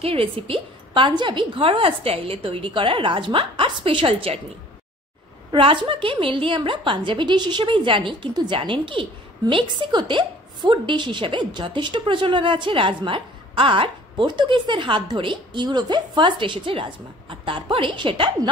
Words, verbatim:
আজকের রেসিপি পাঞ্জাবি ঘরোয়া স্টাইলে তৈরি করা রাজমা আর স্পেশাল চাটনি। রাজমাকে মেনলি আমরা পাঞ্জাবি ডিশ হিসেবেই জানি, কিন্তু জানেন কি মেক্সিকোতে ফুড ডিশ হিসেবে যথেষ্ট প্রচলন আছে রাজমার। আর পর্তুগিজদের হাত ধরেই ইউরোপে ফার্স্ট এসেছে রাজমা, আর তারপরেই সেটা